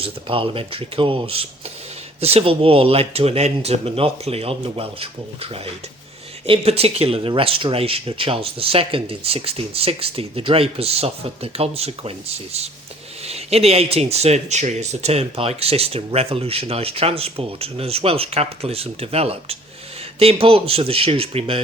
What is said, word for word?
of the parliamentary cause. The Civil War led to an end to monopoly on the Welsh wool trade. In particular, the restoration of Charles the Second in sixteen sixty, the drapers suffered the consequences. In the eighteenth century, as the turnpike system revolutionised transport and as Welsh capitalism developed, the importance of the Shrewsbury merchant